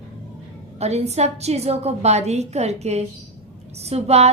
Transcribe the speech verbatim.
और इन सब चीज़ों को बारीक करके सुबह